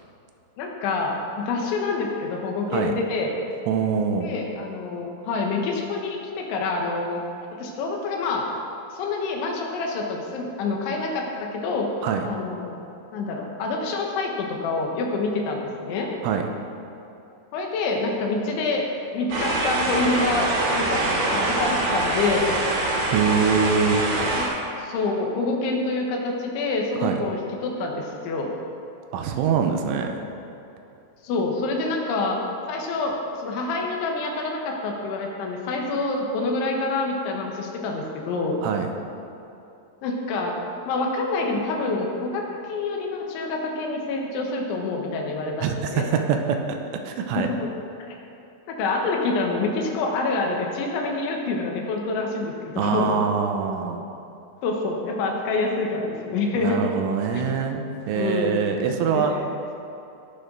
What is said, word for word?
なんか、雑種なんですけど、保護犬はい。で、おお。で、あの、はい、メキシコに来てから、あの、私動物がまあ、そんなにマンション暮らしだとすん、あの、飼えなかったけど、はい。あの、なんだろう、アドプションサイトとかをよく見てたんですね。はい。それで、なんか道で見つかった子犬が、なんか見つかったんで、へえ。そう、保護犬という形で、その子を引はい。き取ったんですよ。あ、そうなんですね。そう、それでなんか、最初、その母犬が見当たらなかったって言われてたんで、サイズどのぐらいかなみたいな話してたんですけど、はい。なんか、まあわかんないけど、多分、小型犬よりの中型犬に成長すると思うみたいな言われたんですね。はい。なんか、後で聞いたらもうメキシコあるあるで小さめに言うっていうのがデフォルトらしいんですけど、あそうそう、やっぱ扱いやすいからですあ、なるほね。どね。うん。えー、え、それは、ね